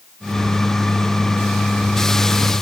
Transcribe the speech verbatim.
(no speech)